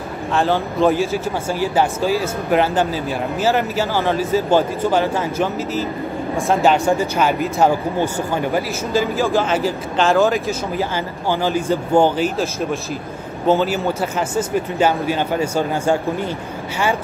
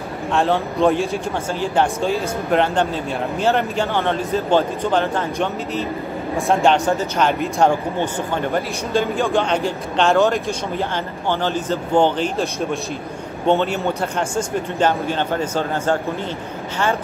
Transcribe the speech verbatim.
الان رایجه که مثلا یه دستگاهی اسم برندم نمیارم، میارم میگن آنالیز بادی تو برات انجام میدیم، مثلا درصد چربی، تراکم استخوانه، ولی ایشون داره میگه اگه قراره که شما یه آنالیز واقعی داشته باشی به عنوان یه متخصص بتونی در مورد یه نفر اظهار نظر کنی، هر